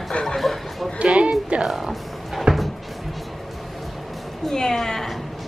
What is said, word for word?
Gentle. Yeah.